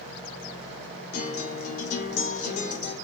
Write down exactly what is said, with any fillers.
(no speech)